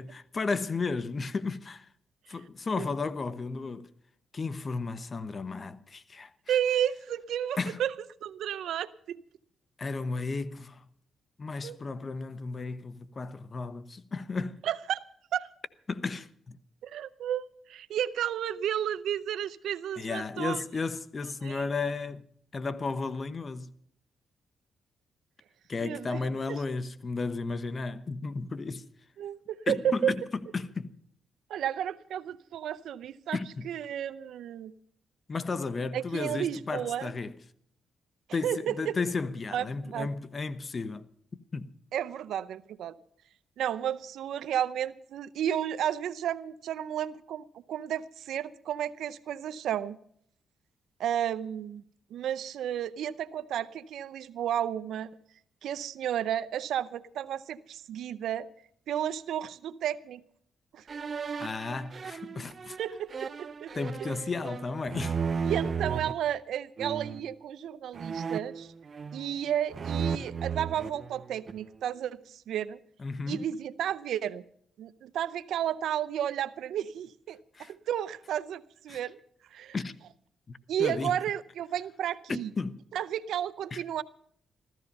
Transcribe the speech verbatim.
Parece mesmo. F- São uma fotocópia um do outro. Que informação dramática. Isso, que informação dramática. Era um veículo, mais propriamente um veículo de quatro rodas. E a calma dele a dizer as coisas na Yeah, história. esse, esse, esse senhor é, é da Póvoa de Lanhoso, que é que Meu também não é Deus. longe, como deves imaginar. Por isso. Olha, agora por causa de falar sobre isso, sabes que hum, Mas estás a ver, tu aqui vês em isto e partes-te a Lisboa, rir. Tem, se- tem tem sempre é piada, é, imp- é verdade, imp- é impossível. é verdade, é verdade. Não, uma pessoa realmente, e eu às vezes já, me- já não me lembro como, como deve de ser, de como é que as coisas são. Hum, mas eh, ia-te a contar que aqui em Lisboa há uma que a senhora achava que estava a ser perseguida pelas torres do técnico. Ah, tem potencial também. E então ela, ela ia com os jornalistas, ia e dava a volta ao técnico, estás a perceber? E Uhum. dizia: Está a ver, está a ver que ela está ali a olhar para mim, a torre, estás a perceber? E Tadinho. agora eu venho para aqui, e está a ver que ela continua.